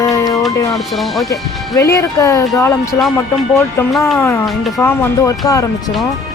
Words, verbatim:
ஓட்டி அடிச்சிடும். ஓகே, வெளியே இருக்க காலம்ஸ்லாம் மட்டும் போட்டோம்னா இந்த ஃபார்ம் வந்து ஒர்க் ஆரம்பிச்சிடும்.